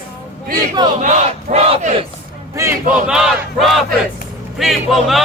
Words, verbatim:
People, not profits. People, not profits. People, not